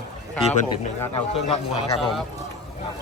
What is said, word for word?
ที่เพิ่นเป็นในงานเอาเครื่องรับมวลครับผม